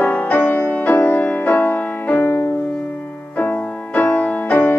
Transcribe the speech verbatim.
(no speech)